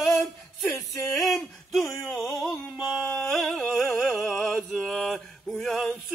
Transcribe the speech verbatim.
sesim duyulmaz. Uyansın